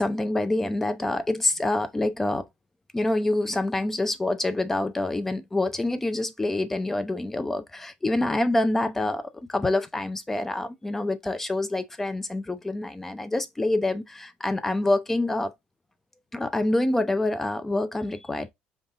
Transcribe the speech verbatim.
something by the end that uh, it's uh, like a, you know, you sometimes just watch it without uh, even watching it. You just play it and you are doing your work. Even I have done that a couple of times where uh, you know, with uh, shows like Friends and Brooklyn Nine Nine, I just play them and I'm working uh, uh, I'm doing whatever uh, work I'm required